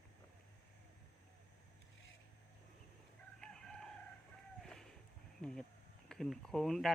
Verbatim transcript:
นี่ขึ้นโค้งด้าน